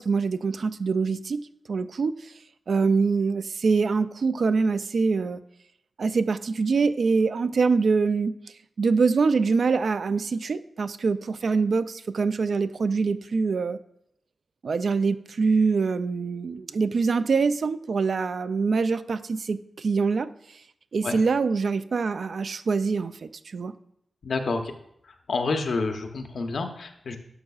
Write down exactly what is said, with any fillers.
moi j'ai des contraintes de logistique pour le coup. Hem, c'est un coût quand même assez, heu, assez particulier et en termes de, de besoins, j'ai du mal à à me situer parce que pour faire une box, il faut quand même choisir les produits les plus, heu, on va dire les plus, hem, les plus intéressants pour la majeure partie de ces clients-là et c'est Ouais, là où j'arrive pas à à choisir en fait, tu vois? d'accord, OK. En vrai, je je comprends bien.